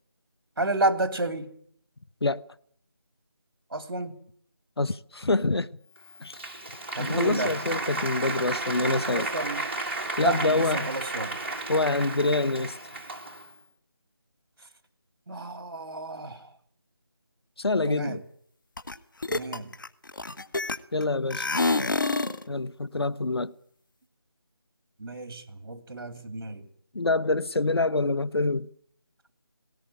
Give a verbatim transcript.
هل اللاعب ده تشافي؟ لا اصلا اصلا. خلص اسئلتك من بدري اصلا من انا سألت. لا ده هو هو اندريا انيستا. آه. سهلة جدا. تمام يلا يا باشا، يلا حط لاعب في دماغك. ماشي هحط لاعب في دماغي. اللاعب ده لسه بيلعب ولا معتزل؟